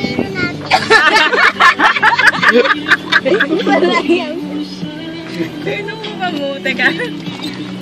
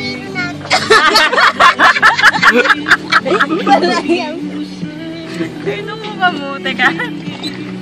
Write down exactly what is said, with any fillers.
Sino mo ba mo? Teka.